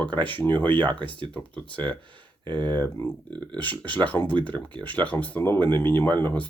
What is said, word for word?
покращенню його якості, тобто це шляхом витримки, шляхом встановлення мінімального